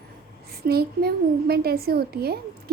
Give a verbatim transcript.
snake में movement ऐसे होती है कि